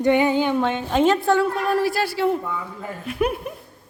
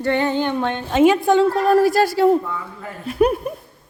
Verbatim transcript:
જો અહીંયા અહીંયા જ સલૂન ખોલવાનું વિચારશ કે હું